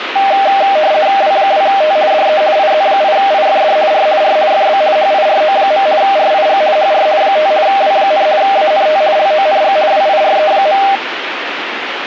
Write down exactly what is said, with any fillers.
(no speech)